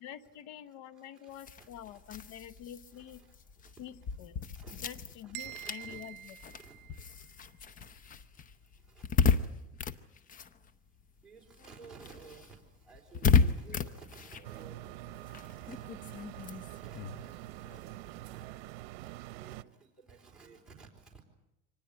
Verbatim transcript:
Yesterday environment was uh, completely peaceful. Just you and your book. Peaceful or uh, isolated? Liquid sentence. Maybe till the next day.